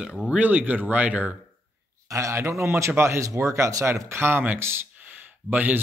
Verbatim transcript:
A really good writer. I, I don't know much about his work outside of comics, but his